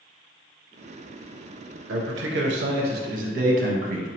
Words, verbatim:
Our particular scientist is a daytime creep.